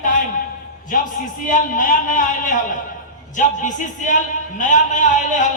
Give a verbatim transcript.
time जब CCL नया नया आए हल, जब बीसीसीएल नया नया आए हल